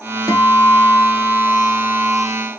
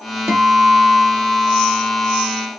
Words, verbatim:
(no speech)